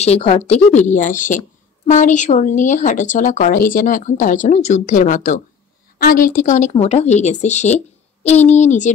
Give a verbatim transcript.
সে ঘর থেকে বেরিয়ে আসে। ভারী শরীর নিয়ে হাঁটাচলা করাই যেন এখন তার জন্য যুদ্ধের মতো। আগের থেকে অনেক মোটা হয়ে গেছে সে। এই নিয়ে নিজের